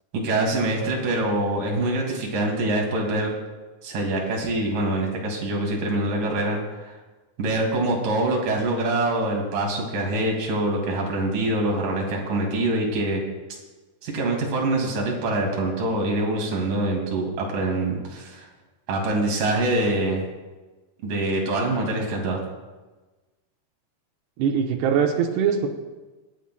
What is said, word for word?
y cada semestre, pero es muy gratificante ya después ver, o sea, ya casi, bueno, en este caso yo que sí terminó la carrera, ver como todo lo que has logrado, el paso que has hecho, lo que has aprendido, los errores que has cometido y que básicamente fueron necesarios para de pronto ir evolucionando en tu apren- aprendizaje de, de todas las materias que has dado. ¿Y, y qué carrera es que estudias?